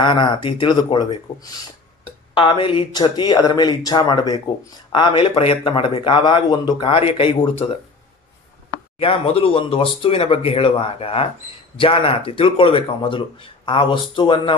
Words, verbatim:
ಜಾನಾತಿ ತಿಳಿದುಕೊಳ್ಬೇಕು, ಆಮೇಲೆ ಇಚ್ಛತಿ ಅದರ ಮೇಲೆ ಇಚ್ಛಾ ಮಾಡಬೇಕು, ಆಮೇಲೆ ಪ್ರಯತ್ನ ಮಾಡಬೇಕು. ಆವಾಗ ಒಂದು ಕಾರ್ಯ ಕೈಗೂಡುತ್ತದೆ. ಈಗ ಮೊದಲು ಒಂದು ವಸ್ತುವಿನ ಬಗ್ಗೆ ಹೇಳುವಾಗ ಜಾನಾತಿ ತಿಳ್ಕೊಳ್ಬೇಕು. ಮೊದಲು ಆ ವಸ್ತುವನ್ನು